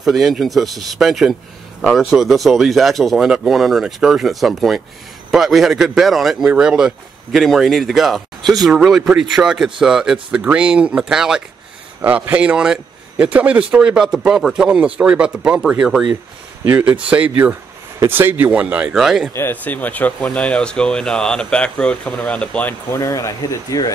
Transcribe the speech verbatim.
For the engine to suspension, uh, this will, this will, these axles will end up going under an excursion at some point. But we had a good bet on it, and we were able to get him where he needed to go. So this is a really pretty truck. It's uh, it's the green metallic uh, paint on it. Yeah, tell me the story about the bumper. Tell them the story about the bumper here, where you you it saved your it saved you one night, right? Yeah, it saved my truck one night. I was going uh, on a back road coming around a blind corner, and I hit a deer.